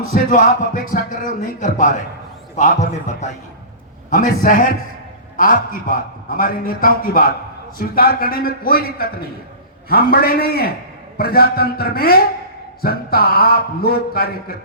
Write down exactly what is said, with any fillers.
से जो आप अपेक्षा कर रहे हो नहीं कर पा रहे, तो आप हमें बताइए। हमें शहर आपकी बात, हमारे नेताओं की बात स्वीकार करने में कोई दिक्कत नहीं है। हम बड़े नहीं है, प्रजातंत्र में जनता आप लोग कार्य करते